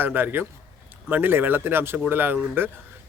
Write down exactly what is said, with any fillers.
ഉണ്ടായിരിക്കും. മണ്ണിലെ വെള്ളത്തിൻ്റെ അംശം കൂടുതലാകുന്നുണ്ട്